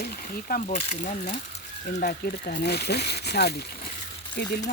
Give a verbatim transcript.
ഈ കമ്പോസ്റ്റിൽ തന്നെ ഉണ്ടാക്കിയെടുക്കാനായിട്ട് സാധിക്കും. ഇതിൽ